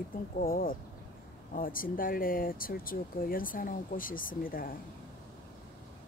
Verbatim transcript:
이쁜 꽃, 어, 진달래, 철쭉, 그 연사놓은 꽃이 있습니다.